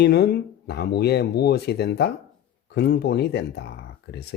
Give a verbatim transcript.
는 나무에 무엇이 된다? 근본이 된다. 그래서